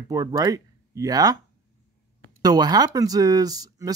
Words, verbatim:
board, right? Yeah. So what happens is Mister